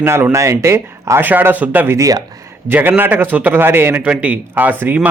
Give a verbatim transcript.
చిహ్నాలు ఉన్నాయంటే ఆషాఢ శుద్ధ విధియ జగన్నాటక సూత్రధారి అయినటువంటి ఆ శ్రీ